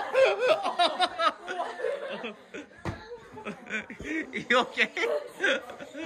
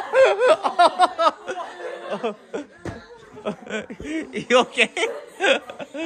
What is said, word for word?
You okay?